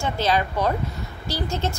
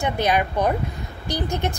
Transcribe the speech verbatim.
দেওয়ার পর তিন থেকে